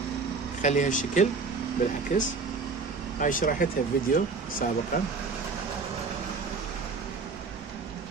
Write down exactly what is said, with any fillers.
خليها الشكل بالعكس. هاي شرحتها بفيديو سابقا.